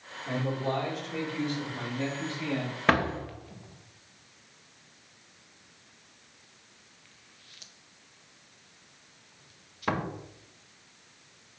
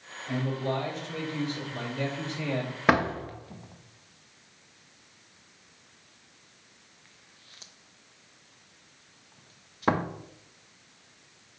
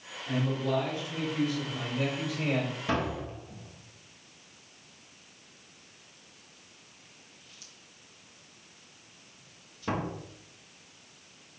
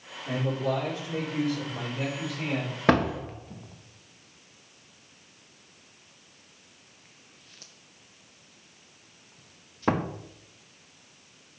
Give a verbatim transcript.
I am obliged to make use of my nephew's hand.